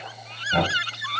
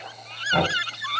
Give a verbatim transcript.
(no speech)